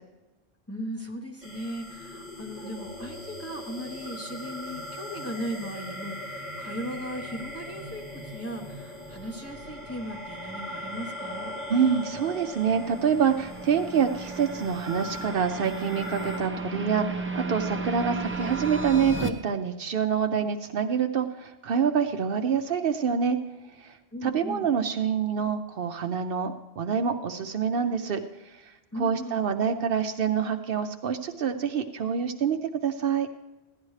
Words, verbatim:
うーん、そうですね。あの、でも相手があまり自然に興味がない場合でも、会話が広がりやすいコツや話しやすいテーマって何かありますか？うん、そうですね。例えば天気や季節の話から最近見かけた鳥や、あと桜が咲き始めたねといった日常の話題につなげると会話が広がりやすいですよね。うん食べ物の旬のこう花の話題もおすすめなんです。うん。うこうした話ん。題から自然の発見を少しずつぜひ共有してみてください。